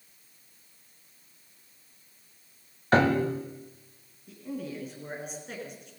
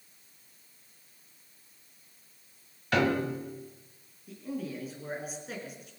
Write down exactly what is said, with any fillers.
The Indians were as thick as